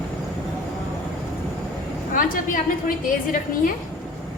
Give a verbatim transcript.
आंच अभी आपने थोड़ी तेज़ ही रखनी है।